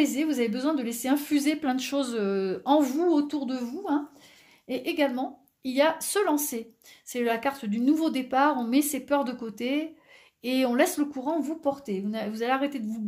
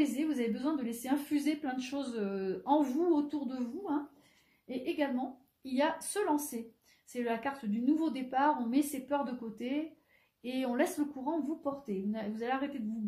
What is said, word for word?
Vous avez besoin de laisser infuser plein de choses en vous, autour de vous. Hein. Et également, il y a se lancer. C'est la carte du nouveau départ. On met ses peurs de côté et on laisse le courant vous porter. Vous allez arrêter de vous